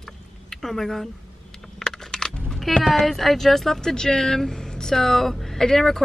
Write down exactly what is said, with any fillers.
Oh my god. Okay guys, I just left the gym, so I didn't record